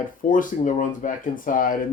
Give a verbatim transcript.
forcing the runs back inside. And